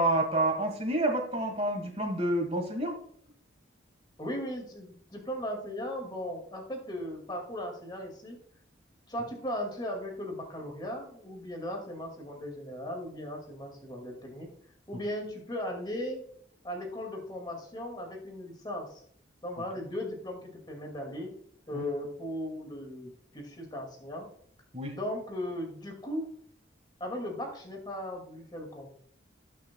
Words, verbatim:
T'as enseigné avec ton, ton diplôme de- d'enseignant? Oui, oui, di- diplôme d'enseignant. Bon, en fait, euh, parcours d'enseignant ici, soit tu peux entrer avec le baccalauréat, ou bien de l'enseignement secondaire général, ou bien l'enseignement secondaire technique, ou bien tu peux aller à l'école de formation avec une licence. Donc voilà les deux diplômes qui te permettent d'aller euh, pour le cursus d'enseignant. Oui. Donc, euh, du coup, avec le bac, je n'ai pas voulu faire le concours.